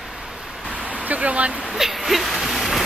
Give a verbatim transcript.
Çok romantik.